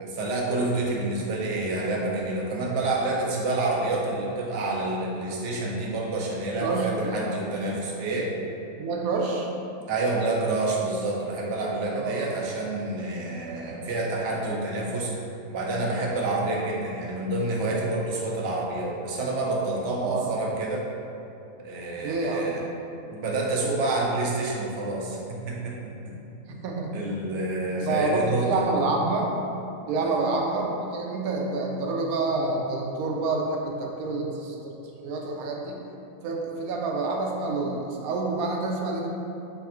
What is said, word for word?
فلأ Call of Duty بالنسبة لي لعبة جميلة، وكمان بالعب لعبة سباق العربيات اللي بتبقى على الPlayStation دي برضه عشان هي لعبة فيها كراش تحدي وتنافس. إيه؟ اسمها كراش؟ أيوه Black Rush بالضبط، باحب ألعب اللعبة ديّة عشان فيها تحدي وتنافس، وبعدين أنا باحب العربيات جدًا، يعني من ضمن هواياتي برضه سواقة العربيات، بس أنا بقى بطّلتها مؤخرًا كده. ليه يا عم؟ آآ بدأت أسوق بقى على الPlayStation وخلاص. ال أنا فهي دي برضه في لعبة النقطة. بالعبها في لعبة بالعبها أعتقد أنت أنت أنت راجل بقى، أنت دكتور بقى ليك في التفكير والاستراتيجيات والحاجات دي. في في لعبة بلعبها اسمها لول، أو بمعنى تاني اسمها ليج